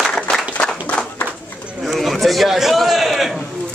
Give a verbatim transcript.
Hey guys.